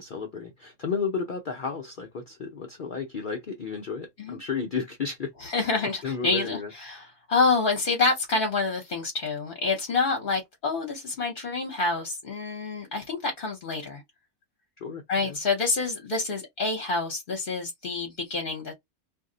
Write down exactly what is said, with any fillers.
Celebrating. Tell me a little bit about the house, like, what's it what's it like? You like it? You enjoy it? I'm Mhm. sure you do 'cause you're you're moving, you know? Oh, and see, that's kind of one of the things too. It's not like, "Oh, this is my dream house." Mm, I think that comes later. Sure, Right, yeah. so this is this is a house, this is the beginning, the